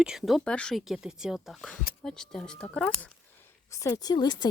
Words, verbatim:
до першої китиці. Отак. Бачите, ось так раз. Все, ці листя